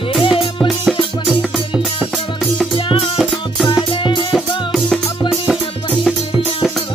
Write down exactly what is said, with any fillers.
(no speech)